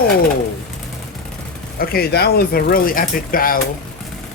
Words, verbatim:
Okay, that was a really epic battle.